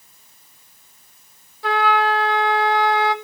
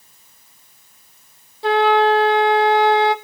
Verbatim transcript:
(no speech)